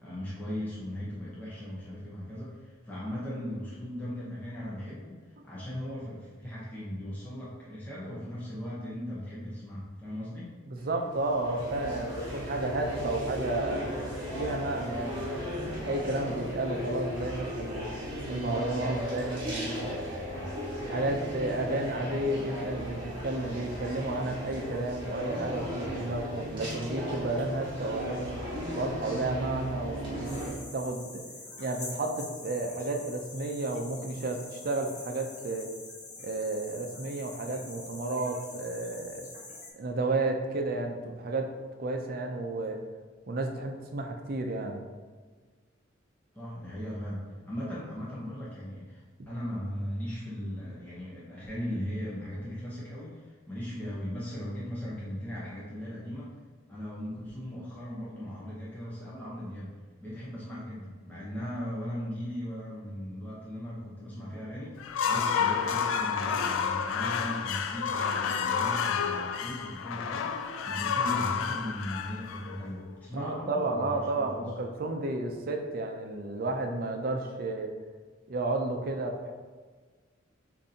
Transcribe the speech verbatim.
فمش كويس ونهايته بقت وحشة ومش عارف إيه وهكذا. فعامةً الأسلوب ده من الأغاني أنا باحبه، عشان هو ف في حاجتين، بيوصّل لك رسالة وفي نفس الوقت أنت بتحب تسمعها، فاهم قصدي؟ بالضبط آه، آه فعلًا لمّا تكون حاجة هادفة أو حاجة فيها معنى يعني، مش أي كلام بيتقال وخلاص زي مثلًا في المهرجانات زي مثلًا حاجات أغاني عادية جدًا بتتكلم بيتكلموا عنها في أي كلام أو أي حاجة بتيجي في دماغهم، لكن دي بتبقى لها هادفة أو حاجة واضحة ولها معنى وممكن تاخد يعني بتتحط في حاجات رسمية وممكن يش تشتغل في حاجات آآ رسمية وحاجات مؤتمرات آآ ندوات كده يعني، بتبقى حاجات كويسة يعني و والناس بتحب تسمعها كتير يعني. صح، دي حقيقة فعلًا. عامةً عامةً باقول لك يعني أنا ما ما ليش في ال يعني الأغاني اللي هي الحاجات الكلاسيك أوي، ما ليش فيها أوي، بس لو جيت مثلًا كلمتني على الحاجات اللي هي القديمة، أنا أم كلثوم مؤخرًا برضه مع عمرو دياب كده، بس قبل عمرو دياب بقيت أحب أسمعها جدًا، مع إنها ولا من جيلي ولا من الوقت اللي أنا كنت باسمع فيه أغاني، بس بقيت أحس إن النغم والمزيكا والكلمات والصوت وكل حاجة بتخلّي بتاخد من حتة في حتة تانية. بتسمعها آه برضه طبعًا، والّا آه مش أوي طبعًا، أم خالص؟ كلثوم دي السِت يعني الواحد ما يقدرش يقعد له كده